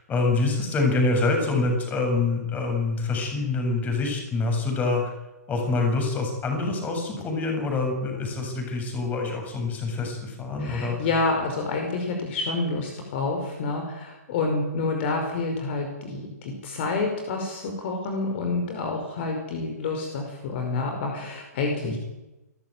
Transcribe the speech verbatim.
Ähm, wie ist es denn generell so mit, ähm, ähm, verschiedenen Gerichten? Hast du da auch mal Lust, was anderes auszuprobieren oder ist das wirklich so bei euch auch so ein bisschen festgefahren oder Ja, also eigentlich hätte ich schon Lust drauf, ne? Und nur da fehlt halt die die Zeit, was zu kochen und auch halt die Lust dafür, ne? Aber eigentlich